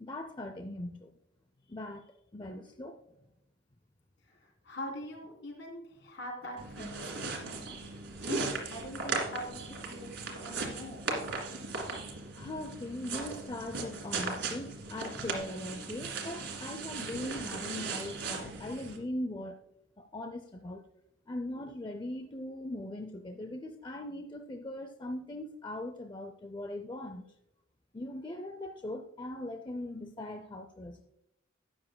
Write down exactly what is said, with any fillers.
That's hurting him too. But very slow. How do you even have that conversation? I don't think how we should do it anymore. Okay, you start with honesty. I care about you, but I have been having like I have been what honest about. I'm not ready to move in together because I need to figure some things out about what I want. You give him the truth and let him decide how to respond.